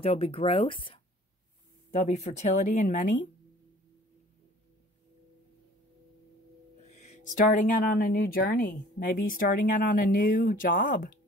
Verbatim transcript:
There'll be growth. There'll be fertility and money. Starting out on a new journey. Maybe starting out on a new job.